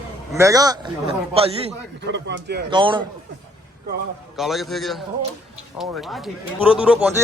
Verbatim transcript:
ਮੈਂ ਕਿਹਾ ਭਾਜੀ ਕੌਣ ਕਾਲਾ ਕਾਲਾ ਕਿੱਥੇ ਗਿਆ? ਆਹ ਦੇਖ ਦੂਰੋਂ ਦੂਰੋਂ ਪਹੁੰਚੇ